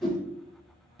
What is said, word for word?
(no speech)